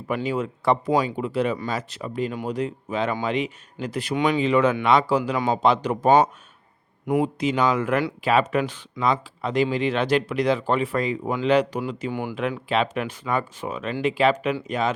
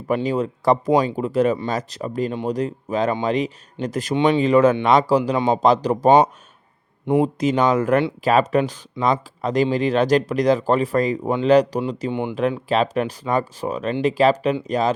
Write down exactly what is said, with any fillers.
பண்ணி ஒரு கப்பு வாங்கி கொடுக்குற மேட்ச் அப்படின்னும் போது வேறு மாதிரி. நேற்று சுப்மன் கில்லோட நாக்கை வந்து நம்ம பார்த்துருப்போம். நூற்றி நாலு ரன் கேப்டன்ஸ் நாக். அதேமாரி ரஜத் படிதார் குவாலிஃபை ஒன்னில் தொண்ணூற்றி மூணு ரன் கேப்டன்ஸ் நாக். ஸோ ரெண்டு கேப்டன் யார்